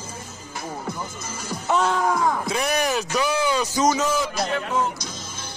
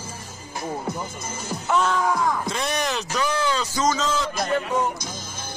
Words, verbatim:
tres, dos, uno, tiempo.